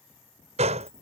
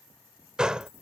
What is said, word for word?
(no speech)